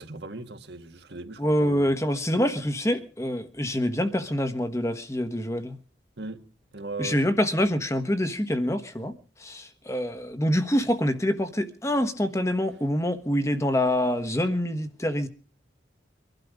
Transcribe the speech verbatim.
Ça dure vingt minutes, hein, c'est juste le début, je Ouais, crois. ouais, ouais, clairement. C'est dommage parce que tu sais, euh, j'aimais bien le personnage, moi, de la fille euh, de Joël. Hmm. Ouais, J'aimais ouais. bien le personnage, donc je suis un peu déçu qu'elle meure, tu vois. Euh, donc du coup, je crois qu'on est téléporté instantanément au moment où il est dans la zone militaire